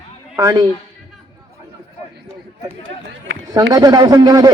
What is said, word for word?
आणि संघाच्या धावसंख्येमध्ये